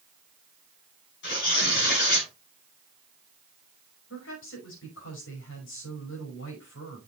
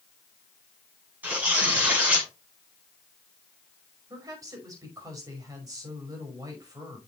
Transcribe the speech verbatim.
Perhaps it was because they had so little white fur.